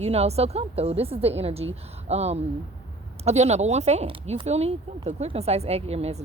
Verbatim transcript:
you know, so come through. This is the energy um, of your number one fan. You feel me? Come through. Clear, concise, accurate message.